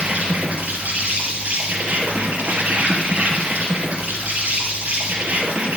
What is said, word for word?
(no speech)